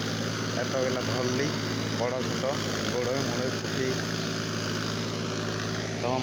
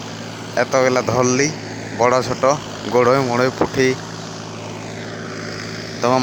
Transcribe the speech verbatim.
এত গেলা ধরলি বড় ছোট গড়ই মড়ই পুঁটি।